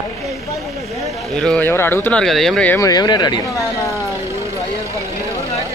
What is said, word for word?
మీరు ఎవరు అడుగుతున్నారు కదా, ఏం ఏం ఏం రేట్ అడిగారు?